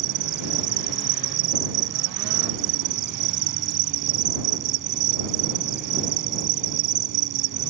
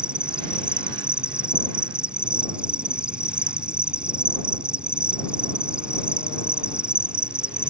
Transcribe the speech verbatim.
(no speech)